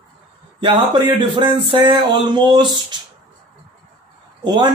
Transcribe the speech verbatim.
यहां पर ये डिफरेंस है ऑलमोस्ट वन